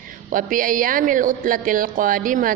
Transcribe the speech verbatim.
Wa fi ayyamil utlatil qadimah